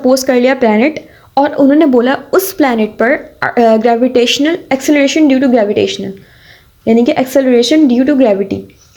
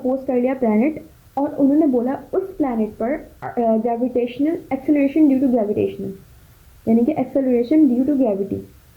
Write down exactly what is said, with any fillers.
post कर लिया planet और उन्होंने बोला उस प्लैनेट पर gravitational acceleration due to gravitational यानी कि एक्सेलरेशन ड्यू टू ग्रेविटी